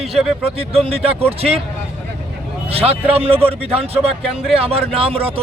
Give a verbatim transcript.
হিসেবে প্রতিদ্বন্দ্বিতা করছি। সাতরামনগর বিধানসভা কেন্দ্রে আমার নাম রতন।